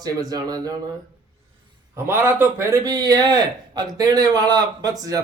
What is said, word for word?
में जाना जाना। हमारा तो फिर भी है, अग देने वाला बच जाता।